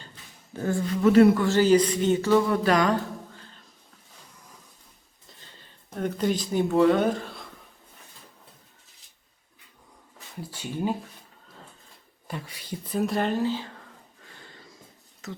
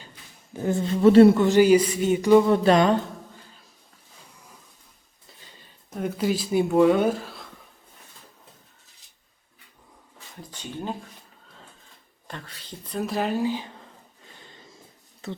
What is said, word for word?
В будинку вже є світло, вода, електричний бойлер, лічильник. Так, вхід центральний. Тут